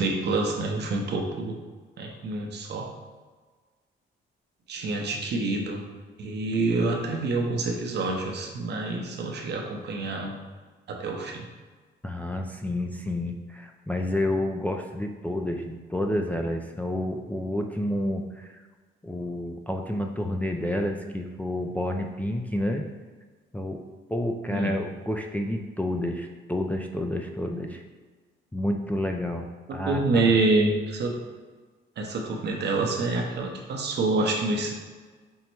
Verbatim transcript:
Plus, né, juntou tudo, né, em um só. Tinha adquirido e eu até vi alguns episódios, mas eu não cheguei a acompanhar até o fim. Ah, sim, sim. Mas eu gosto de todas, de todas elas. O, o último, o, a última turnê delas, que foi o Born Pink, né? Eu, pô, cara, Hum. eu gostei de todas, todas, todas, todas. Muito legal. A Ah, cara. turnê, essa, essa turnê delas é aquela que passou, acho que no,